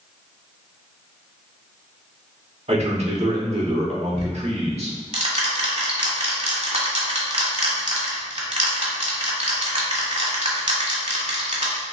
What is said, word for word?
I turned hither and thither among the trees.